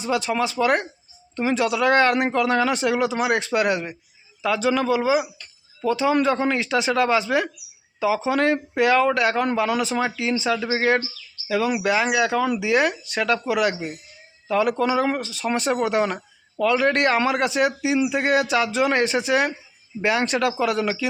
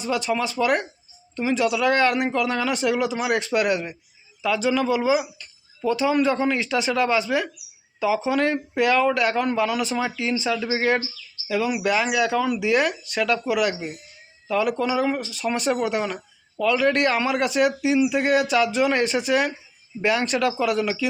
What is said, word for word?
বা ছ মাস পরে তুমি যত টাকা আর্নিং করো না কেন সেগুলো তোমার এক্সপায়ার আসবে। তার জন্য বলবো প্রথম যখন স্টার সেটআপ আসবে তখনই পে আউট অ্যাকাউন্ট বানানোর সময় টিন সার্টিফিকেট এবং ব্যাঙ্ক অ্যাকাউন্ট দিয়ে সেট আপ করে রাখবে, তাহলে কোনো রকম সমস্যায় পড়তে হবে না। অলরেডি আমার কাছে তিন থেকে চারজন এসেছে ব্যাঙ্ক সেট আপ করার জন্য,